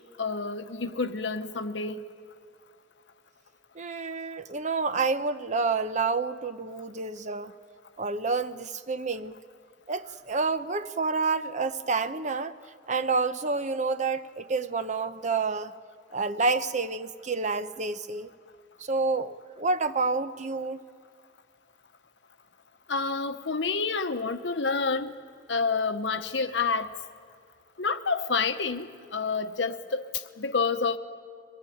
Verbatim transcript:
uh, you could learn someday? Mm, you know, I would uh, love to do this uh, or learn this swimming. It's uh, good for our uh, stamina, and also you know that it is one of the uh, life-saving skill, as they say. So, what about you? Uh, for me, I want to learn uh, martial arts, not for fighting, uh, just because of